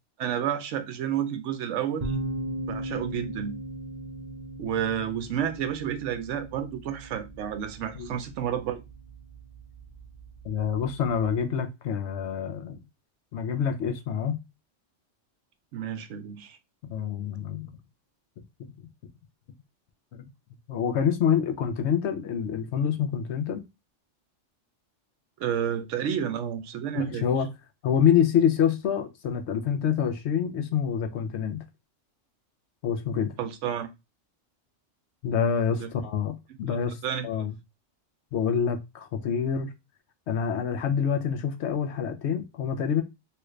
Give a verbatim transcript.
انا بعشق جون ويك الجزء الاول، بعشقه جدا. و... وسمعت يا باشا بقيه الاجزاء برضو تحفه، بعد سمعت خمس ست مرات برضو. آه، بص انا بجيب لك آه، بجيب لك اسمه اهو. ماشي يا باشا. آه، هو كان اسمه كونتيننتال، الفندق اسمه كونتيننتال. أه تقريبا، اه بس صدقني ما ماشي. هو فاكر. هو ميني سيريس يا اسطى سنة ألفين وتلاتة وعشرين اسمه ذا كونتيننتال، هو اسمه كده. خلصان. ده يا ده اسطى ده يا صدقني اسطى خلص. بقول لك خطير. انا انا لحد دلوقتي انا شفت اول حلقتين، هما تقريبا